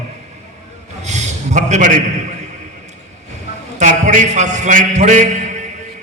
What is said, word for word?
ভাবতে পারিনি। তারপরেই ফার্স্ট লাইন ধরে